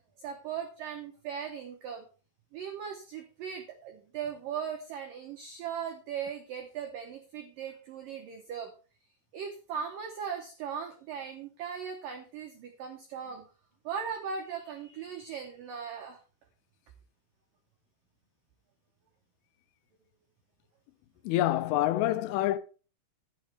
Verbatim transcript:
support and fair income. We must repeat their words and ensure they get the benefit they truly deserve. If farmers are strong, the entire countries become strong. What about the conclusion? Uh, Yeah, farmers are